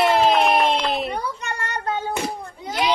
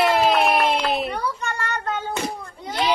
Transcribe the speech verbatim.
Blue color balloon.